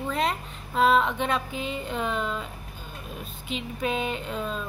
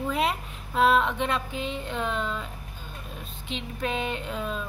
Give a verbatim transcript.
है। आ, अगर आपके स्किन पे आ,